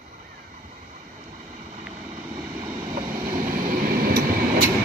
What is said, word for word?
(no speech)